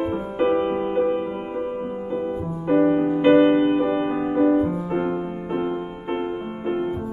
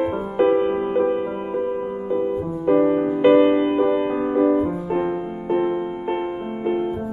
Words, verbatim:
(no speech)